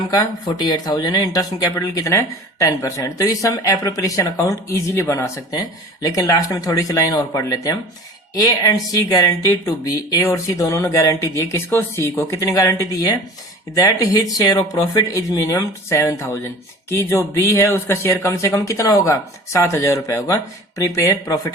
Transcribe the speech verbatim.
का forty eight thousand है, interest on capital कितना है टेन परसेंट। तो इस हम एप्रोप्रिएशन अकाउंट इजीली बना सकते हैं, लेकिन लास्ट में थोड़ी सी लाइन और पढ़ लेते हैं हम। A and C guaranteed to be, ए और सी दोनों ने गारंटी दी है, किसको? सी को। कितनी गारंटी दी है? That his share of profit is minimum seven thousand, की जो बी है उसका शेयर कम से कम कितना होगा? सात हजार रुपए होगा। Prepare profit